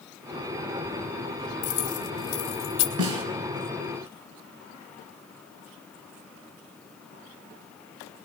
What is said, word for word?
(no speech)